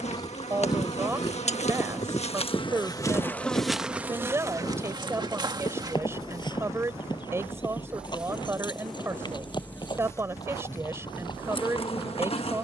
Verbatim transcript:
Although rocks and grass are preferred better. Cinderella takes up on a fish dish and cover it with egg sauce or raw butter and parsley. Up on a fish dish and cover it with egg sauce